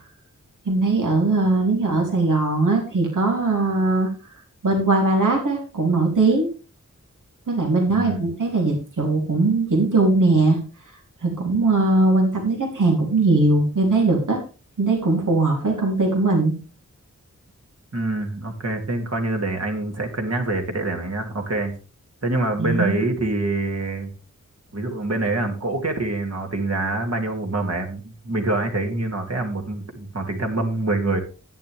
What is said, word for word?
Em thấy ở, ơ, nếu như ở Sài Gòn á thì có, ơ, bên White Palace á, cũng nổi tiếng. Với lại bên đó em cũng thấy là dịch vụ cũng chỉnh chu nè, rồi cũng, ơ, quan tâm đến khách hàng cũng nhiều, em thấy được á, em thấy cũng phù hợp với công ty của mình. Ừm, ok, thế coi như để anh sẽ cân nhắc về cái địa điểm này nhá. Ok. Thế nhưng mà bên đấy Ừm. thì ví dụ bên đấy là cỗ kiếp thì nó tính giá bao nhiêu một mâm hả em? Bình thường anh thấy như nó sẽ là một nó tính theo mâm mười người.